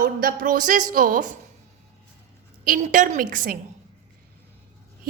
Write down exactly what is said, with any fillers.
the process of intermixing.